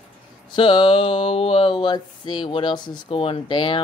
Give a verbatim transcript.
So, uh, let's see what else is going down.